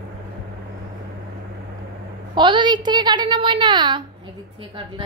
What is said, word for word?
কত দিক থেকে কাটে না ময়না? এদিক থেকে কাটলে